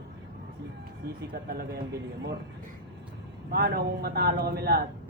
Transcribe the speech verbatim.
Sisikat talaga yung Villamor. Paano kung matalo kami lahat?